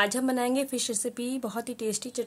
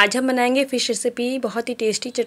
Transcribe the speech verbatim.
आज हम बनाएंगे फ़िश रेसिपी, बहुत ही टेस्टी